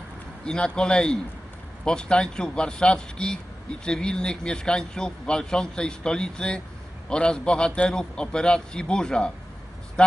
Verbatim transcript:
i na kolei powstańców warszawskich i cywilnych mieszkańców walczącej stolicy oraz bohaterów operacji Burza.